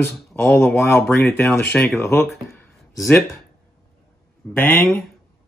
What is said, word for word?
all the while bringing it down the shank of the hook. Zip, bang,